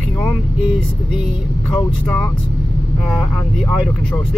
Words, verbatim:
On is the cold start uh, and the idle control. So